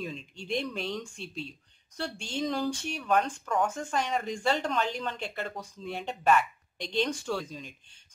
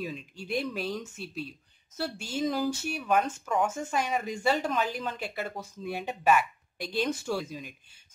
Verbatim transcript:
Unit, ఇదే main CPU. So దీని నుంచి వన్స్ ప్రాసెస్ అయిన రిజల్ట్ మళ్ళీ మనకి ఎక్కడికి వస్తుంది అంటే బ్యాక్ అగైన్ స్టోరేజ్ యూనిట్.